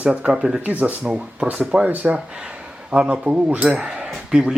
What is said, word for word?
п'ятдесят капель і заснув. Просипаюся, а на полу вже пів